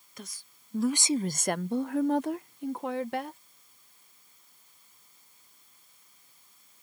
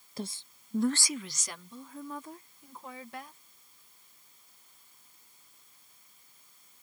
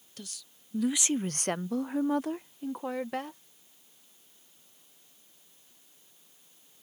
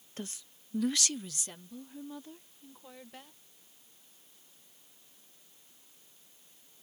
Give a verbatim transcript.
Does Lucy resemble her mother? Inquired Beth.